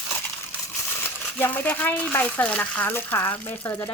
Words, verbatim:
ยังไม่ได้ให้ใบเซอร์นะคะลูกค้าใบเซอร์จะได้